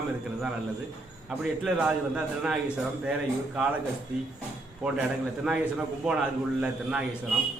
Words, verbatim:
இருக்கிறது தான் நல்லது. அப்படி எட்டில் ராகு வந்தால் திருநாகேஸ்வரம், பேரையூர், காளகஸ்தி போன்ற இடங்களில், திருநாகேஸ்வரம் கும்பகோணம் அருகில் உள்ள திருநாகேஸ்வரம்